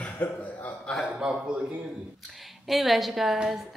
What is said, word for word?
Like, I, I had a mouthful of candy. Anyways, you guys,